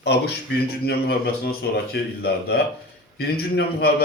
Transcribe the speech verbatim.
ABŞ Birinci Dünya müharibəsindən sonraki illərdə Birinci Dünya müharibəsində